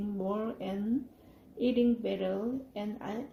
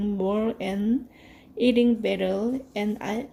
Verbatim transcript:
more and eating better, and I